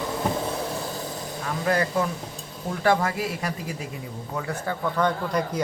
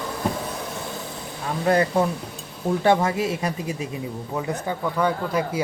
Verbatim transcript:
আমরা এখন উল্টা ভাগে এখান থেকে দেখে নিব ভোল্টেজটা কোথায় কোথায় কি